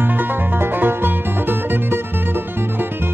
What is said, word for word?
(no speech)